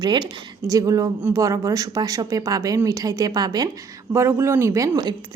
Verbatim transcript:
Bread, যেগুলো বড় বড় সুপার শপে পাবেন, মিঠাইতে পাবেন, বড়গুলো নেবেন।